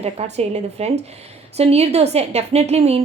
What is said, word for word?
Record చేయలేదు friends. So నీరు dosa definitely మీ